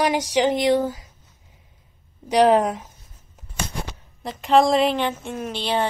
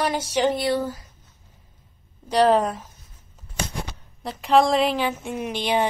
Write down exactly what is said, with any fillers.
I want to show you the the coloring of the uh,